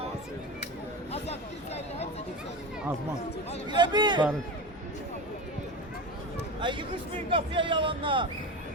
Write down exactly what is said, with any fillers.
Azman. Sarı. Ay yıkışmayın kapıya yalanla.